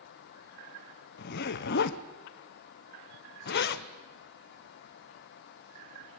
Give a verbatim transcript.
(no speech)